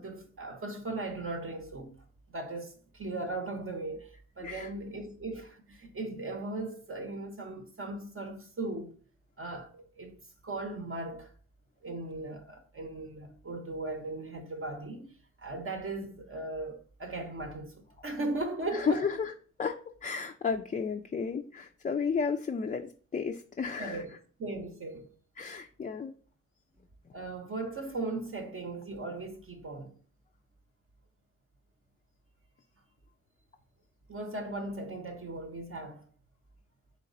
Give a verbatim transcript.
The uh, first of all, I do not drink soup. That is clear out of the way. But then, if if if there was uh, you know some some sort of soup, uh, it's called marg in uh, in Urdu and in Hyderabadi. Uh, that is uh, again mutton soup. Okay, okay. So we have similar taste. Correct. Same, same. Yeah. Uh, what's the phone settings you always keep on? What's that one setting that you always have?